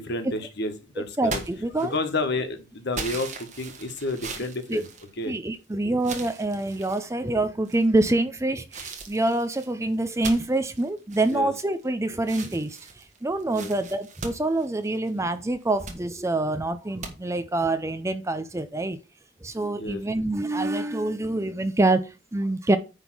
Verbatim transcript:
different It's taste. Yes, that's correct. exactly because Because the way the way of cooking is uh, different see, different. Okay. see, if we are uh, your side, you are cooking the same fish, we are also cooking the same fish meal, then Yes. also it will differ in taste. No, no, the the that's all is really magic of this uh, North in, like our Indian culture, right? So Yes. even as I told you, even cat, mm, cat.